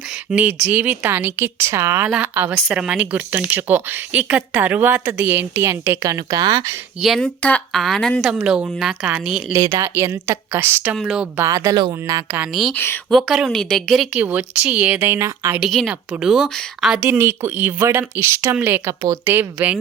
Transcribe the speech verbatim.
నీ జీవితానికి చాలా అవసరమని గుర్తుంచుకో. ఇక తరువాతది ఏంటి అంటే కనుక, ఎంత ఆనందంలో ఉన్నా కానీ లేదా ఎంత కష్టంలో బాధలో ఉన్నా కానీ ఒకరు నీ దగ్గరికి వచ్చి ఏదైనా అడిగినప్పుడు అది నీకు ఇవ్వడం ఇష్టం లేకపోతే వెంటనే